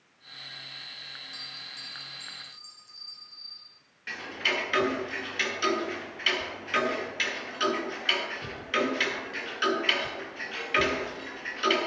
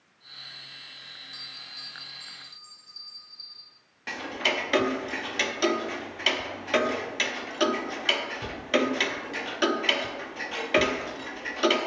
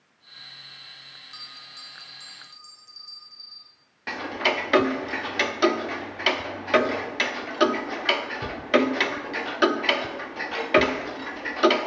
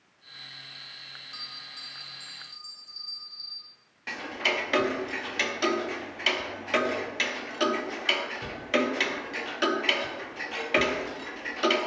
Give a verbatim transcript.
(no speech)